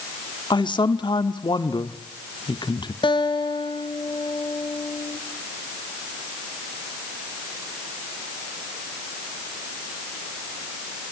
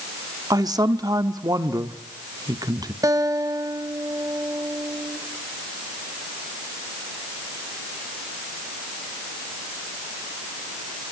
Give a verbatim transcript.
I sometimes wonder, he continued,